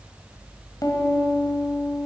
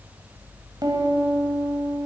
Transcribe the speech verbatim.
(no speech)